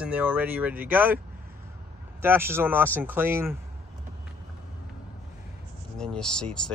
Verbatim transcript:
in there already, ready to go. Dash is all nice and clean. And then your seats there.